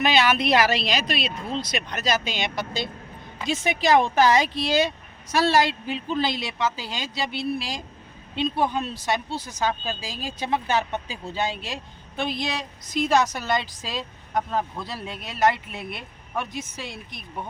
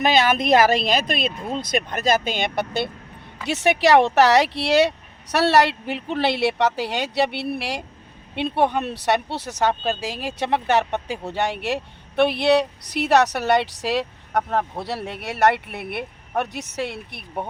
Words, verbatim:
में आंधी आ रही है तो ये धूल से भर जाते हैं पत्ते, जिससे क्या होता है कि ये सनलाइट बिल्कुल नहीं ले पाते हैं। जब इनमें इनको हम शैम्पू से साफ़ कर देंगे, चमकदार पत्ते हो जाएंगे, तो ये सीधा सनलाइट से अपना भोजन लेंगे, लाइट लेंगे, और जिससे इनकी बहुत